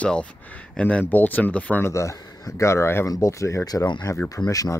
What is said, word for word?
itself, and then bolts into the front of the gutter. I haven't bolted it here because I don't have your permission on